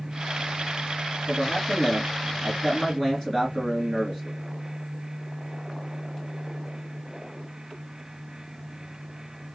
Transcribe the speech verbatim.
For perhaps a minute, I kept my glance about the room nervously.